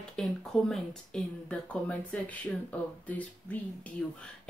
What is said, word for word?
and comment in the comment section of this video.